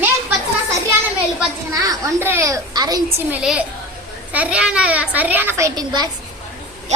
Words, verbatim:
மேல் பார்த்தீங்கன்னா சரியான மேல் பார்த்தீங்கன்னா ஒன்றரை அரை இன்ச்சு மேலே சரியான சரியான ஃபைட்டிங் பாக்ஸ்.